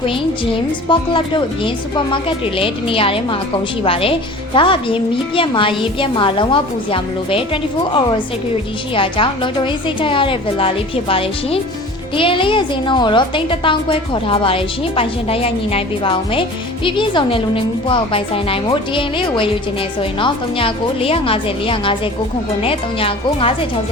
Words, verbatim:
Queen James Sport Club တို့အပြင် supermarket တွေလည်းတနေရာထဲမှာအကုန်ရှိပါတယ်။ဒါအပြင်မီးပြတ်မှာရေပြတ်မှာလုံးဝပူစရာမလိုပဲtwenty-four hour security ရှိရာကြောင့်လုံခြုံရေးစိတ်ချရတဲ့ villa လေးဖြစ်ပါတယ်ရှင်။ ဒီအိမ်လေးရဲ့ဈေးနှုန်းကိုတော့သိန်းတစ်သောင်းခွဲခေါ်ထားပါတယ်ရှင်။ပိုင်ရှင်တိုက်ရိုက်ညှိနှိုင်းပေးပါဦးမယ်။ပြည့်ပြည့်စုံတဲ့လူနေမှုဘဝကိုပိုင်ဆိုင်နိုင်ဖို့ဒီအိမ်လေးကိုဝယ်ယူခြင်းနဲ့ဆိုရင်တော့three nine nine zero four five zero four nine three nine nine zero six six